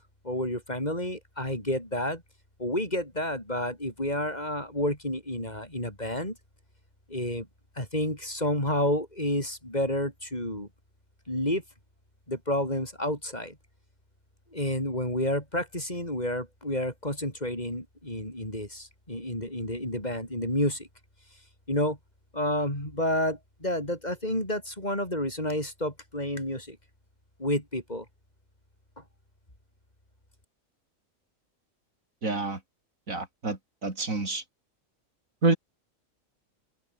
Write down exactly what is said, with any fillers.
or with your family, I get that. We get that, but if we are uh, working in a in a band, eh, I think somehow is better to leave the problems outside. And when we are practicing, we are we are concentrating in in this in, in the in the in the band, in the music, you know. Um, but that that I think that's one of the reason I stopped playing music with people. Yeah, yeah, that that sounds pretty.